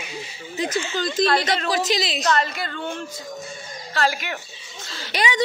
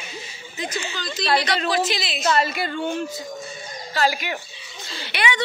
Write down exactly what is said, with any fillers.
তুই চুপ করবি, তুই মেকআপ করছিলিস কালকে রুম কালকে এরা